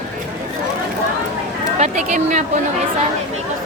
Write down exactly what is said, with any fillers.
Patikim nga po nung isa.